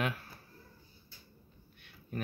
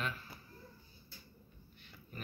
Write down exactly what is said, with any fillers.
Nah,